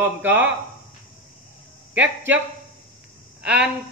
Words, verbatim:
gồm có các chất an